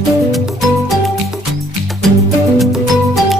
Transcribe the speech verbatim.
(no speech)